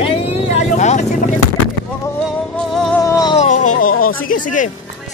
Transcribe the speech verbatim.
Eh, ayaw mo kasi makita. Oo, oo, oo, oo, oo, sige, sige.